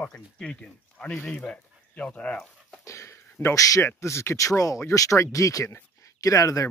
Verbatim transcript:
fucking geeking. I need evac. Delta out. No shit. This is Control. You're straight geeking. Get out of there.